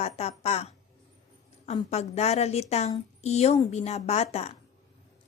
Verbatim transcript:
bata pa. Ang pagdaralitang iyong binabata